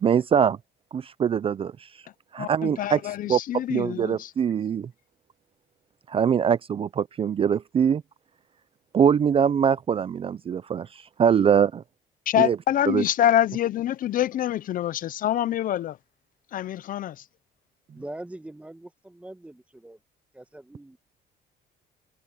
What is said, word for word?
میسم گوش بده داداش، آخه همین عکس رو با پرورشیه دیگه پاپیون داداش. گرفتی، همین عکس رو با پاپیون گرفتی، قول میدم من خودم میدم زیر فرش. هلا شاید بیا الان داداش. بیشتر از یه دونه تو دک نمیتونه باشه. سامان یه بالا، امیرخان است. نه دیگه من گفتم من نمیتونم. کتبی